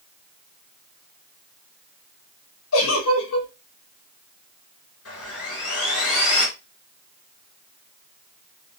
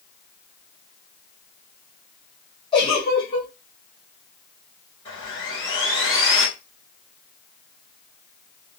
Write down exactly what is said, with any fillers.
(no speech)